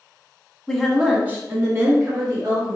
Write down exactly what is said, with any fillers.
We had lunch, and the men covered the elk